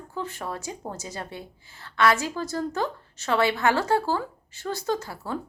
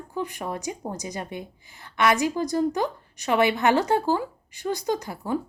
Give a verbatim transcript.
খুব সহজে পৌঁছে যাবে। আজ এই পর্যন্ত, সবাই ভালো থাকুন, সুস্থ থাকুন।